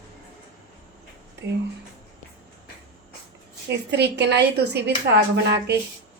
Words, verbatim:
ਤੇ ਇਸ ਤਰੀਕੇ ਨਾਲ ਜੀ ਤੁਸੀਂ ਵੀ ਸਾਗ ਬਣਾ ਕੇ